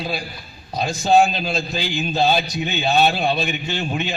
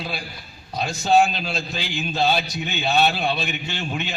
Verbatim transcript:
அரசாங்க நிலத்தை இந்த ஆட்சியில யாரும் அபகரிக்கவே முடியாது.